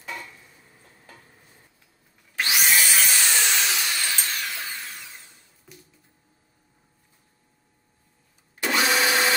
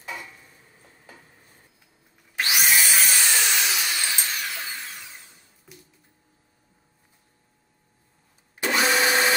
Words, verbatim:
(no speech)